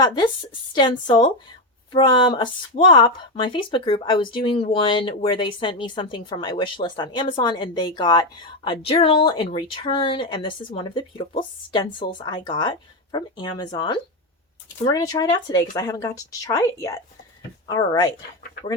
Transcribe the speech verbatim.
Got this stencil from a swap, my Facebook group. I was doing one where they sent me something from my wish list on Amazon and they got a journal in return. And this is one of the beautiful stencils I got from Amazon. And we're going to try it out today because I haven't got to try it yet. All right. We're going